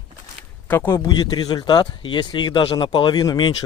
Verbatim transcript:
какой будет результат, если их даже наполовину меньше